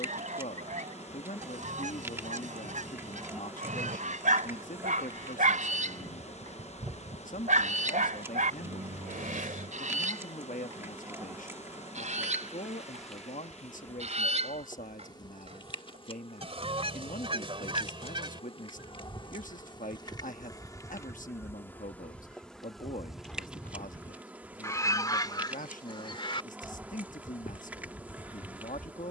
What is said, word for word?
Well, even if he is the one that could not have and exhibit their places. Sometimes also they handle it, but not in the way of masturbation. After full and prolonged consideration of all sides of the matter, they met. In one of these places I once witnessed the fiercest fight I have ever seen among hobos. A boy was the cause of it. The opinion that my rationale is distinctively masculine, logical,